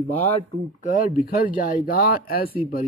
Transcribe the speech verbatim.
परिवार टूटकर बिखर जाएगा, ऐसी